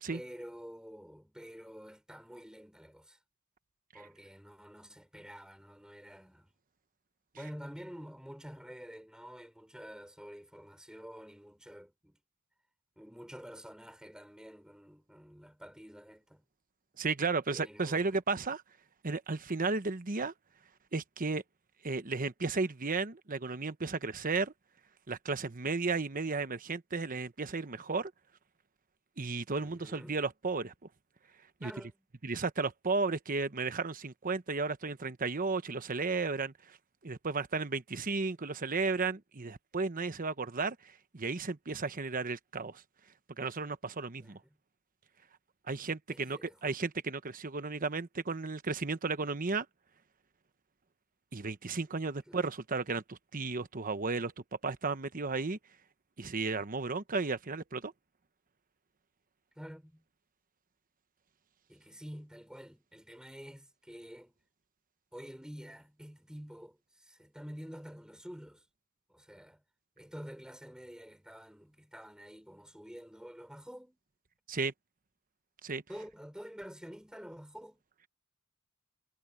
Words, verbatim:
Sí. pero, pero está muy lenta la cosa, porque no, no se esperaba, no, no era... Bueno, también muchas redes, ¿no? Y mucha sobreinformación y mucha, mucho personaje también con, con las patillas estas. Sí, claro, pero, sa- pero ¿sabes lo que Pero pasa? En- al final del día es que eh, les empieza a ir bien, la economía empieza a crecer, las clases medias y medias emergentes les empieza a ir mejor y todo el mundo se olvida ujú, de los pobres, po. Y utili- claro, utilizaste a los pobres que me dejaron cincuenta y ahora estoy en treinta y ocho y ocho y lo celebran, y después van a estar en veinticinco y lo celebran, y después nadie se va a acordar, y ahí se empieza a generar el caos. Porque a nosotros nos pasó lo mismo. claro, Hay gente es que no, que- que hay gente que no creció económicamente con el crecimiento de la economía, y veinticinco años después claro, resultaron que eran tus tíos, tus abuelos, tus papás estaban metidos ahí, y se armó bronca y al final explotó. claro. Es que sí, tal cual. El tema es que hoy en día este tipo se está metiendo hasta con los suyos. O sea, estos de clase media que estaban, que estaban ahí como subiendo, los bajó. Sí, sí. Todo, a todo inversionista lo bajó.